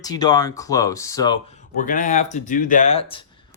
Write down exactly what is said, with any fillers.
pretty darn close. So we're going to have to do that